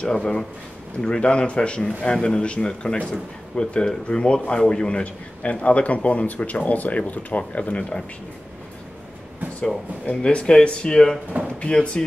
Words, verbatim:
of a in redundant fashion, and in addition it connects it with the remote I O unit and other components which are also able to talk Ethernet I P. So in this case here, the P L C